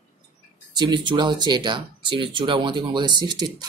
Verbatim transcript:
চিমনির চূড়া হচ্ছে এটা, চিমনির চূড়া উনতিকোণ বলতে সিক্সটি